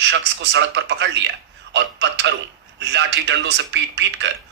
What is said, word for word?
शख्स को सड़क पर पकड़ लिया और पत्थरों, लाठी डंडों से पीट पीट कर